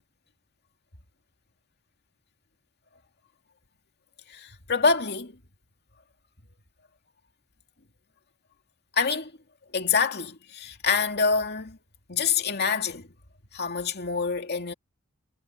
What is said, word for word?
Probably, I mean, exactly. And um, just imagine how much more energy